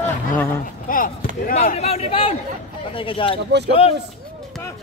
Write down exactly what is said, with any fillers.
Rebound, rebound, rebound. Patay ka dyan. Kapus, kapus.